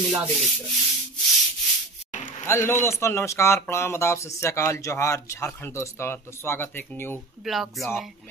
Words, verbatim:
मिला देंगे इस तरह। हेलो दोस्तों, नमस्कार, प्रणाम, आदाब, सत श्री अकाल, जोहार, झारखंड दोस्तों। तो स्वागत है एक न्यू ब्लॉग में।